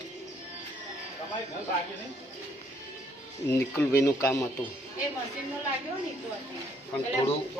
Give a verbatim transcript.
નિકુલભાઈનું કામ હતું પણ થોડું